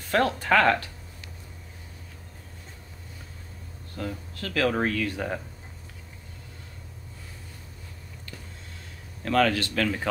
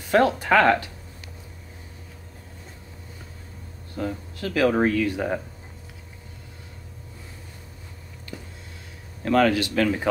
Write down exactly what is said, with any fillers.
felt tight. So should be able to reuse that. It might have just been because